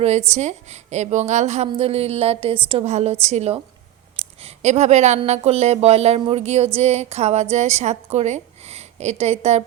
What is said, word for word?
রয়েছে এবং আলহামদুলিল্লাহ টেস্টও ভালো ছিল। এভাবে রান্না করলে ব্রয়লার মুরগিও যে খাওয়া যায় স্বাদ করে, এটাই তার